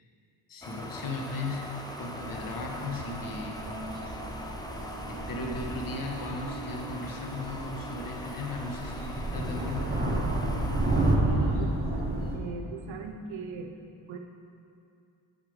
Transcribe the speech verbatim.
Sì, prossimamente vedrà così che espero que otro día podamos seguir conversando sobre este tema. No sé si estás de acuerdo. Eh, tú sabes que, pues,